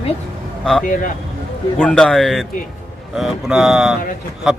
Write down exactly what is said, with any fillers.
गुंड आहेत, पुन्हा